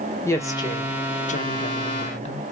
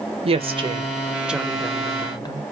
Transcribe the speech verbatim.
Yes, Johnny. Johnny Dang Dang Dang Dang.